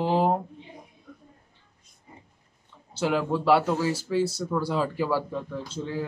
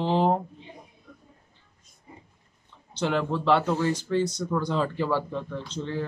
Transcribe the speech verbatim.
तो चलो बहुत बात हो गई इस पे, इससे थोड़ा सा हट के बात करते हैं। एक्चुअली